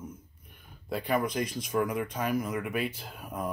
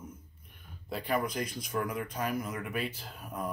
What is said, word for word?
that conversation's for another time, another debate. Uh,